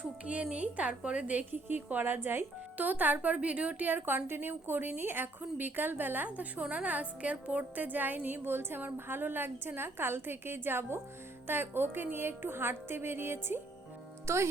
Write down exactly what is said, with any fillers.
শুকিয়ে নিই, তারপরে দেখি কি করা যায়। তো তারপর ভিডিওটি আর কন্টিনিউ করিনি। এখন বিকালবেলা, তা সোনা না আজকে আর পড়তে যায়নি, বলছে আমার ভালো লাগছে না, কাল থেকেই যাব। তাই ওকে নিয়ে একটু হাঁটতে বেরিয়েছি। তো